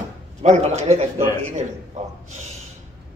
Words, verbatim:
Sabagay, malaki na kahit doon yeah. Inil. Oh.